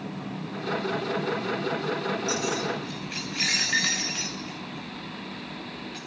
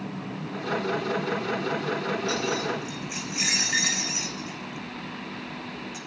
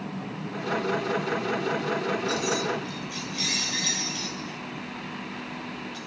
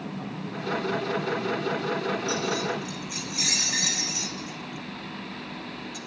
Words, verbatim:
(no speech)